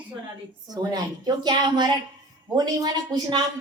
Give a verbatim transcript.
सोनाली सोनाली क्योंकि क्या हमारा वो नहीं हुआ ना कुछ नाम